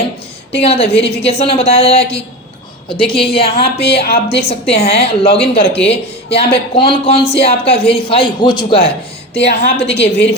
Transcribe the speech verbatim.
ठीक है ना। तो वेरिफिकेशन में बताया जा रहा है कि देखिए यहाँ पे आप देख सकते हैं लॉगिन करके यहाँ पे कौन कौन से आपका वेरीफाई हो चुका है। तो यहाँ पे देखिए वेरीफाई